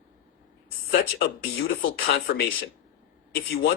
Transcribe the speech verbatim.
Such a beautiful confirmation. If you want